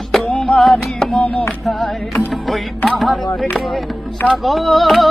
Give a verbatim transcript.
তোমারই মমতায় ওই পাহাড় থেকে সাগর